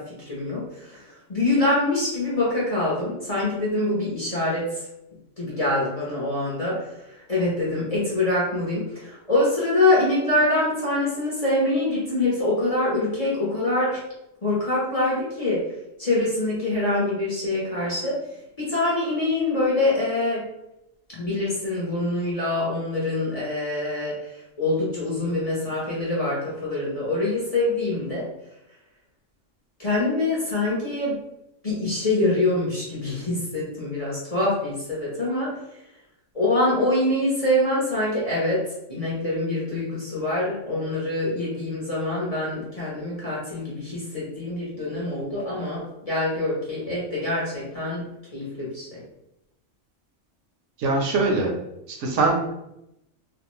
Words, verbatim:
fikrim yok. Büyülenmiş gibi baka kaldım. Sanki dedim bu bir işaret gibi geldi bana o anda. Evet dedim, et bırakmalıyım. O sırada ineklerden bir tanesini sevmeye gittim. Hepsi o kadar ürkek, o kadar korkaklardı ki çevresindeki herhangi bir şeye karşı. Bir tane ineğin böyle e, bilirsin burnuyla onların e, oldukça uzun bir mesafeleri var kafalarında. Orayı sevdiğimde kendimi sanki bir işe yarıyormuş gibi hissettim. Biraz tuhaf bir his evet ama o an o ineği sevmem sanki evet ineklerin bir duygusu var. Onları yediğim zaman ben kendimi katil gibi hissettiğim bir dönem oldu ama gel gör ki et de gerçekten keyifli bir şey. Ya şöyle, işte sen